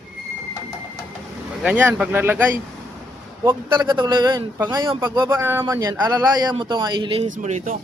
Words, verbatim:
Pag ganyan, pag nalagay, huwag talaga ito gawin. Pag ngayon, pagbaba na naman yan, alalayan mo ito nga, ihilihis mo dito.